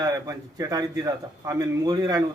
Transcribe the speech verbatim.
पंचायत आड़ी दीदा था आमें मोड़ी राय